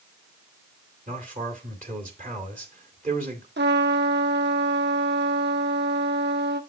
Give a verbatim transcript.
Not far from Attila's palace, there was a